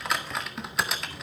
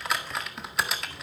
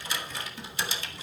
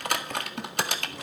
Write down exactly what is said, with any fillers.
(no speech)